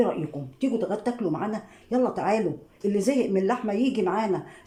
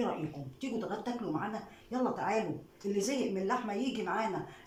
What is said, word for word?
ايه رايكم؟ تيجوا تاكلوا معانا؟ يلا تعالوا، اللي زهق من اللحمه يجي معانا.